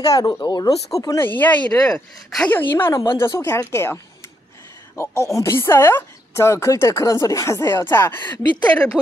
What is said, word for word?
제가 로, 로스코프는 이 아이를 가격 이만 원 먼저 소개할게요. 어, 어, 어 비싸요? 저 그럴 때 그런 소리 하세요. 자, 밑에를 보